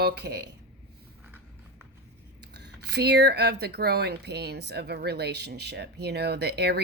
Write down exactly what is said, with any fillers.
Okay. Fear of the growing pains of a relationship. You know, that every